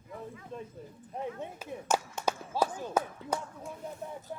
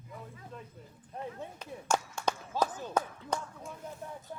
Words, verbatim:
No, he does it. Hey, Lincoln. Hustle. You have to run that back back.